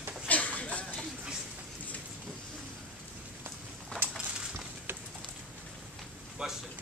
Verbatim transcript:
Question.